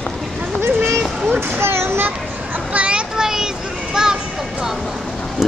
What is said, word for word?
Как бы меня куртка, и у меня поэт твоя из рубашка, папа.